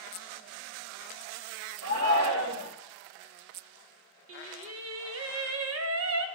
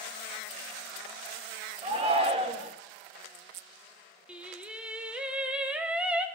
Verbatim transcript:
(no speech)